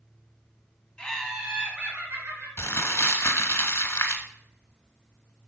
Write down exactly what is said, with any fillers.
(no speech)